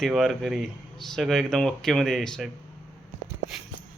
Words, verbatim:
ते वारकरी सगळं एकदम ओकेमध्ये आहे साहेब.